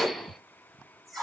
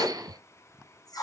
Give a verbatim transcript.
(no speech)